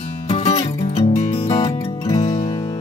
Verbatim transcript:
(no speech)